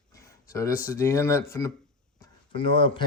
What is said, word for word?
So this is the inlet from the, from the oil pan.